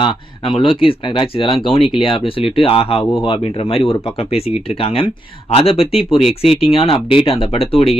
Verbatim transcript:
நம்ம லோகேஷ் கனகராஜ் இதெல்லாம் கவனிக்கலையா அப்படின்னு சொல்லிட்டு ஆஹா ஓஹோ அப்படின்ற மாதிரி ஒரு பக்கம் பேசிக்கிட்டு இருக்காங்க. அதை பத்தி இப்போ ஒரு எக்ஸைட்டிங்கான அப்டேட் அந்த படத்தோடைய